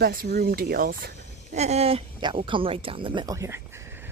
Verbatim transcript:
best room deals. Eh, yeah, we'll come right down the middle here.